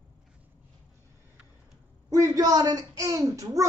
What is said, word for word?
We've got an inked rookie.